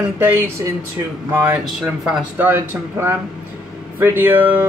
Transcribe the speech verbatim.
days into my Slim Fast dieting plan video.